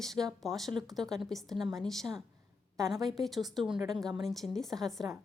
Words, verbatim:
గా పాష్ లుక్తో కనిపిస్తున్న మనీషా తన వైపే చూస్తూ ఉండడం గమనించింది సహస్ర.